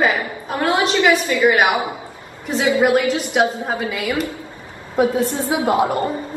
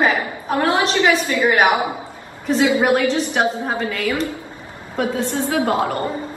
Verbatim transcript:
Okay, I'm gonna let you guys figure it out because it really just doesn't have a name, but this is the bottle.